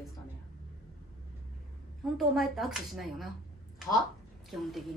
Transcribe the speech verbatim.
ですかね。本当お前って握手しないよな。は？基本的に。